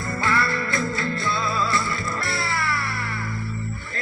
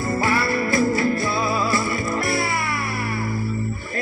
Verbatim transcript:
ความทุกข์